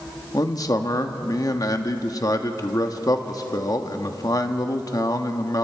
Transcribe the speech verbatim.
One summer, me and Andy decided to rest up a spell in a fine little town in the mountains.